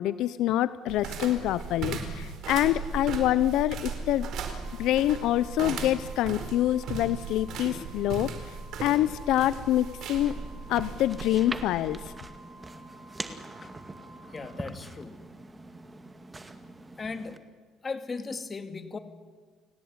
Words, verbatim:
it is not resting properly. And I wonder if the brain also gets confused when sleep is low and start mixing up the dream files. Yeah, that's true. And I feel the same because